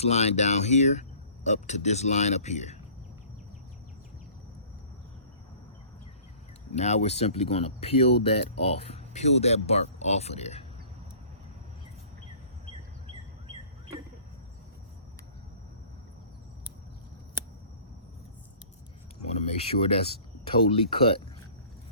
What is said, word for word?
line down here up to this line up here. Now we're simply going to peel that off, peel that bark off of there. Want to make sure that's totally cut.